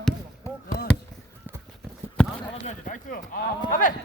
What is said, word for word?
아, 나이스. 아,